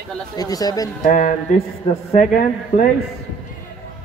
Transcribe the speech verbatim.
eighty-seven. And this is the second place.